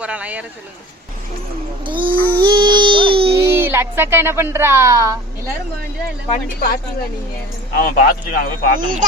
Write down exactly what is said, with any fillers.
போறான் யார சொல்லுங்க. லட்சக்கா என்ன பண்றா? எல்லாரும் போக வேண்டியதா? எல்லாரும் வண்டி பாத்துங்க நீங்க. அவன் பாத்துட்டு அங்க போய் பார்க்கணும்.